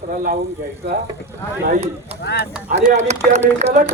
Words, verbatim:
लावून घ्यायचा नाही आणि आम्ही त्या मिनिटाला